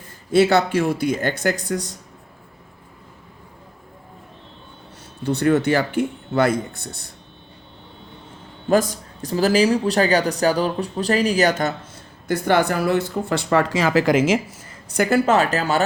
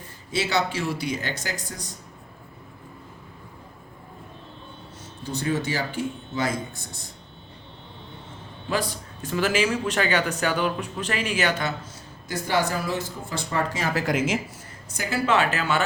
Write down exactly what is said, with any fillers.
एक आपकी होती है एक्स एक्सिस, दूसरी होती है आपकी वाई एक्सिस। बस इसमें तो नेम ही पूछा गया था, इससे ज़्यादा और कुछ पूछा ही नहीं गया था। तो इस तरह से हम लोग इसको फर्स्ट पार्ट को यहाँ पे करेंगे। सेकंड पार्ट है हमारा